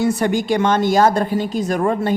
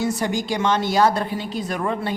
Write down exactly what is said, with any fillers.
इन सभी के मान याद रखने की ज़रूरत नहीं।